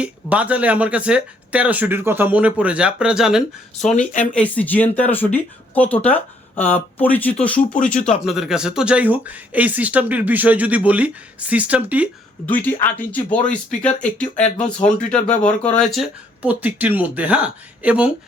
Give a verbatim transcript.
বাজালে আমার কাছে তেরোশো ডির কথা মনে পড়ে যায়। আপনারা জানেন Sony M H C G N তেরোশো ডি কতটা পরিচিত, সুপরিচিত আপনাদের কাছে। তো যাই হোক, এই সিস্টেমটির বিষয়ে যদি বলি, সিস্টেমটি দুইটি আট ইঞ্চি বড় স্পিকার, একটি অ্যাডভান্স হর্ন টুইটার ব্যবহার করা হয়েছে প্রত্যেকটির মধ্যে, হ্যাঁ। এবং